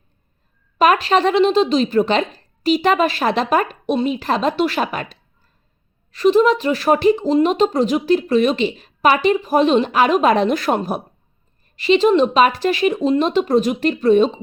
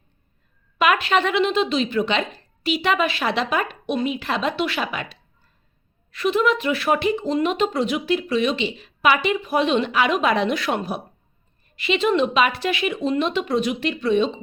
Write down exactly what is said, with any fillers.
পাট সাধারণত দুই প্রকার, তিতা বা সাদা পাট ও মিঠা বা তোষা পাট। শুধুমাত্র সঠিক উন্নত প্রযুক্তির প্রয়োগে পাটের ফলন আরও বাড়ানো সম্ভব। সেজন্য পাট চাষের উন্নত প্রযুক্তির প্রয়োগ